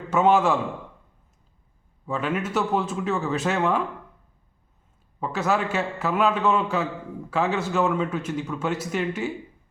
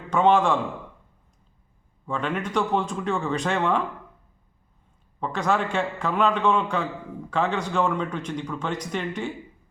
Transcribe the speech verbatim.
ప్రమాదాలు వాటన్నిటితో పోల్చుకుంటే ఒక విషయమా? ఒక్కసారి కర్ణాటకలో కాంగ్రెస్ గవర్నమెంట్ వచ్చింది, ఇప్పుడు పరిస్థితి ఏంటి?